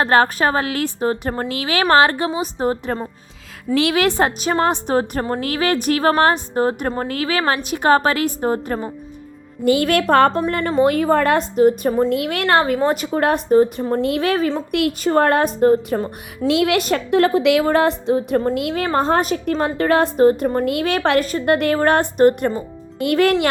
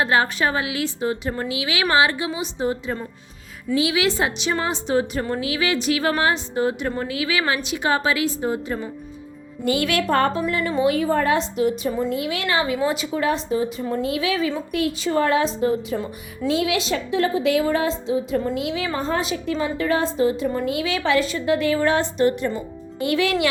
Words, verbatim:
ద్రాక్షవల్లి స్తోత్రము. నీవే మార్గము స్తోత్రము. నీవే సత్యమా స్తోత్రము. నీవే జీవమా స్తోత్రము. నీవే మంచి కాపరి స్తోత్రము. నీవే పాపములను మోయువాడా స్తోత్రము. నీవే నా విమోచకుడా స్తోత్రము. నీవే విముక్తి ఇచ్చువాడా స్తోత్రము. నీవే శక్తులకు దేవుడా స్తోత్రము. నీవే మహాశక్తిమంతుడా స్తోత్రము. నీవే పరిశుద్ధ దేవుడా స్తోత్రము. నీవే